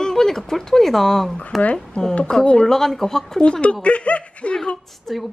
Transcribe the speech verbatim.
보니까 쿨톤이다. 그래? 어, 어떡하지? 그거 올라가니까 확 쿨톤인 것 같아. 이거 진짜 이거